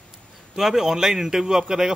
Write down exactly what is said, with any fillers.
तो यहाँ पे ऑनलाइन इंटरव्यू आपका रहेगा